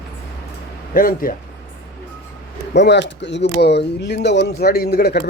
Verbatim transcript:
ಏನಂತೀಯ ಮಾಮ? ಅಷ್ಟು ಇದು ಇಲ್ಲಿಂದ ಒಂದು ಸಾಡಿ ಹಿಂದ್ಗಡೆ ಕಟ್ಟಬೇಕು.